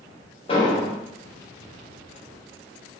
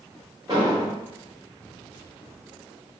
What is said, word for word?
(no speech)